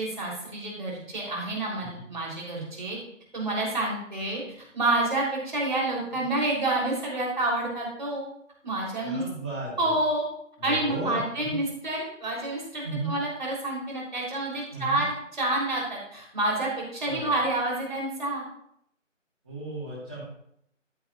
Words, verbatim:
सासरी जे घरचे आहे ना मन माझे घरचे, तुम्हाला सांगते, माझ्यापेक्षा या लोकांना हे गाणे सगळ्यात आवडतात हो. माझ्या क्या मिस बात है! हो. आणि ओहो! माझे मिस्टर माझे मिस्टर तर हं, हं. तुम्हाला खरं सांगते ना, त्याच्यामध्ये हं, हं. चार चाँद लावतात. माझ्यापेक्षाही अरे भारी आवाज आहे त्यांचा. ओह! अच्छा.